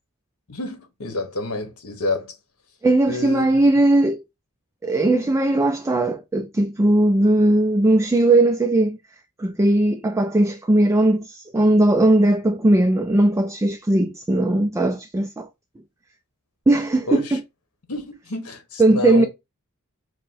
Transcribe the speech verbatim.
Exatamente, exato. Ainda por cima a Eh, ir, eh, ainda por cima a ir lá está, eh, tipo de, de mochila e não sei o quê. Porque aí, ah pá, tens que comer onde, onde, onde der para comer, não, não podes ser esquisito, senão estás desgraçado. Pois, Portanto, é mesmo senão.